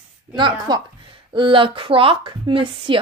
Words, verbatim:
Not yeah. croque. Le croque monsieur.